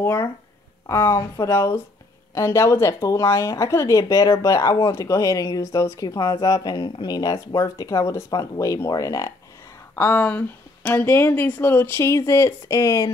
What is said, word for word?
more um, for those. And that was at Food Lion. I could have did better, but I wanted to go ahead and use those coupons up. And, I mean, that's worth it because I would have spent way more than that. Um, and then these little Cheez-Its and